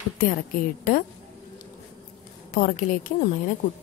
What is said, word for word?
കുത്തി ഇറക്കിയിട്ട് പുറകിലേക്ക് നമ്മളിങ്ങനെ